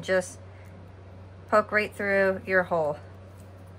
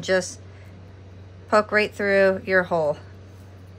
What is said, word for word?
just poke right through your hole.